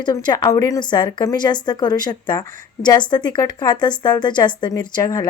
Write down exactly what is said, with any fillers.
तुमच्या आवडीनुसार कमी जास्त करू शकता। जास्त तिखट खात असाल तर जास्त मिरच्या घाला।